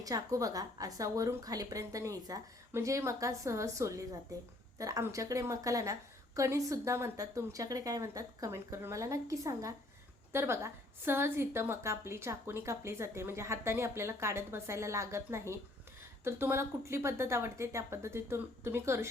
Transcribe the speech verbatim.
चाकू बघा असा वरून खालीपर्यंत न्यायचा म्हणजे मका सहज सोलली जाते। तर आमच्याकडे मकाला ना कणीस सुद्धा म्हणतात, तुमच्याकडे काय म्हणतात कमेंट करून मला नक्की सांगा। तर बघा सहज इथं मका आपली चाकूनी कापली जाते म्हणजे हाताने आपल्याला काढत बसायला लागत नाही। तर तुम्हाला कुठली पद्धत आवडते त्या पद्धतीत तुम तुम्ही करू